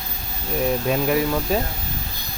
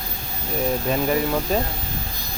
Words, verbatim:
van গাড়ির মধ্যে